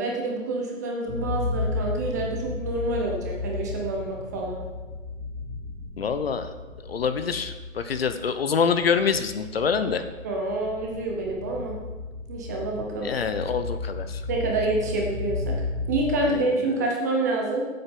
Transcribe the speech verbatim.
Belki de bu konuştuklarımızın bazıları kanka ileride çok normal olacak. Hani ışınlanmak falan. Valla olabilir. Bakacağız. O o zamanları görmeyiz biz muhtemelen de. Aa, üzüyor beni bu ama. İnşallah bakalım. Yani olduğu kadar. Ne kadar yetişebiliyorsak. İyi kanka benim şimdi kaçmam lazım.